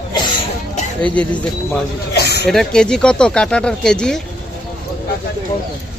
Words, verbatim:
এই যে মাছ, এটা কেজি কত? কাটাটার কেজি